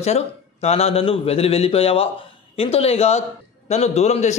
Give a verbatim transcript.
వచ్చారు, నాన్న నన్ను వదిలి వెళ్ళిపోయావా, ఇంతలో ఇక నన్ను దూరం చేసి